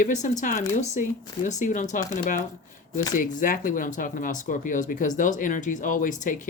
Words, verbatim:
Give it some time. You'll see. You'll see what I'm talking about. You'll see exactly what I'm talking about, Scorpios, because those energies always take care